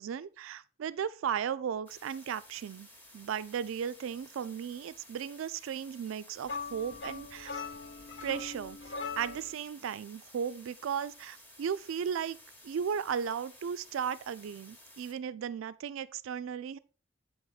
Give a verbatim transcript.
with the fireworks and caption. But the real thing for me, it's bring a strange mix of hope and pressure at the same time. Hope because you feel like you are allowed to start again, even if the nothing externally